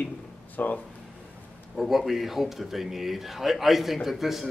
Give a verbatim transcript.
So, or what we hope that they need. I, I think that this is